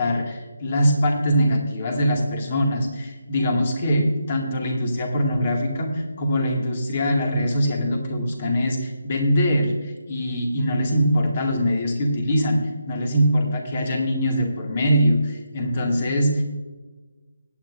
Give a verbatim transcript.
las partes negativas de las personas. Digamos que tanto la industria pornográfica como la industria de las redes sociales lo que buscan es vender y, y no les importa los medios que utilizan, no les importa que haya niños de por medio. Entonces,